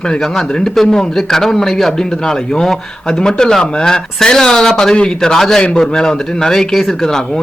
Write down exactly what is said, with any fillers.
பண்ணிருக்காங்க. அந்த ரெண்டு பேருமே வந்துட்டு கணவன் மனைவி அப்படின்றதுனாலையும், அது மட்டும் இல்லாம செயலாளராக பதவி வகித்த ராஜா என்பவர் மேல வந்துட்டு நிறைய கேஸ் இருக்கிறதுனாகவும்